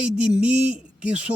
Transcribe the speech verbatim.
de mim que sou